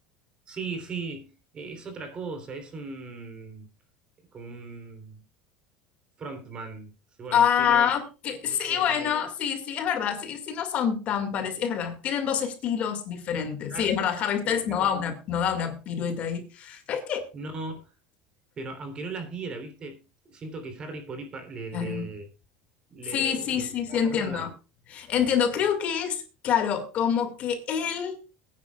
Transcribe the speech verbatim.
Sí, sí, eh, es otra cosa, es un como un frontman. Sí, bueno, tiene, Ah, que- sí, bueno, eh, sí, sí, es verdad, sí, sí, no son tan parecidos, es verdad, tienen dos estilos diferentes, sí, es claro, verdad, Harry Styles no da una, no da una pirueta ahí. ¿Sabes qué? no, pero aunque no las diera, ¿viste? Siento que Harry por ahí pa- le, Claro. le, Sí, le, sí, le sí, sí, agarra. entiendo. Entiendo, creo que es, claro, como que él